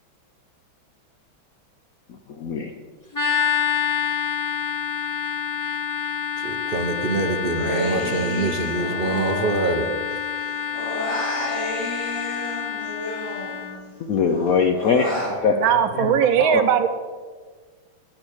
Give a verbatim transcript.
Connecticut, man. My transmission just went off already. Look, why you playing? Nah, for real, everybody.